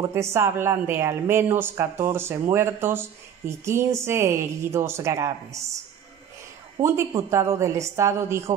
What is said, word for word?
Reportes hablan de al menos catorce muertos y quince heridos graves. Un diputado del estado dijo